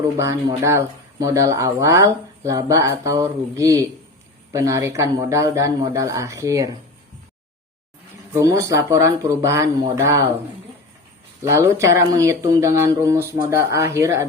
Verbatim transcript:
Perubahan modal, modal awal, laba atau rugi, penarikan modal dan modal akhir. Rumus laporan perubahan modal. Lalu cara menghitung dengan rumus modal akhir